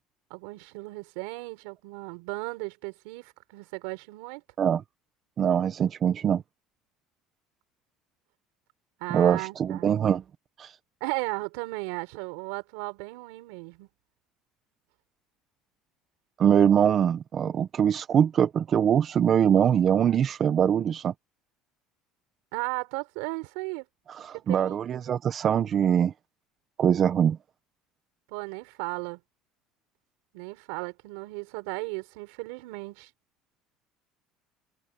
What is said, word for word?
Algum estilo recente, alguma banda específica que você goste muito? Não, não, recentemente não. Eu acho Ah, tudo tá. bem ruim. É, eu também acho o atual bem ruim mesmo. Meu irmão, o que eu escuto é porque eu ouço meu irmão e é um lixo, é barulho só. Ah, todos, é isso aí. Porque Barulho e tem. exaltação de coisa ruim. Pô, nem fala. Nem fala que no Rio só dá isso, infelizmente.